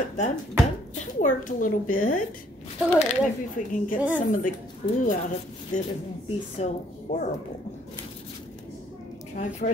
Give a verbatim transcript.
That, that, that worked a little bit. Maybe if we can get some of the glue out of it, it won't be so horrible. Try for